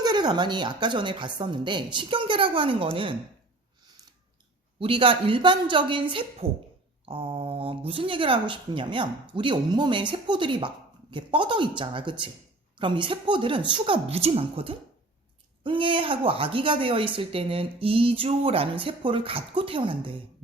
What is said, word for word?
신경계를 가만히 아까 전에 봤었는데, 신경계라고 하는 거는 우리가 일반적인 세포, 어, 무슨 얘기를 하고 싶냐면 우리 온몸에 세포들이 막 이렇게 뻗어 있잖아, 그치? 그럼 이 세포들은 수가 무지 많거든? 응애하고 아기가 되어 있을 때는 이조라는 세포를 갖고 태어난대.